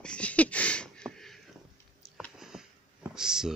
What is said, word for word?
so